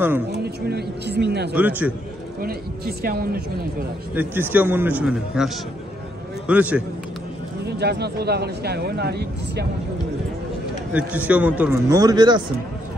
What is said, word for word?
o'n uch million ikki yuz mingdan so'radi. Buni-chi? Buni ikki yuz kam o'n uch million so'radi. ikki yuz kam o'n uch million. Yaxshi. Buni-chi? Buni jazma savdo qilishgan. O'ynari ikki yuz kam o'n to'rt million. ikki yuz kam o'n to'rt million. Nomer berasizmi?